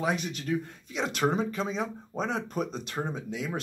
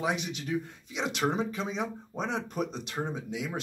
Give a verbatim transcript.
flags that you do. If you got a tournament coming up, why not put the tournament name or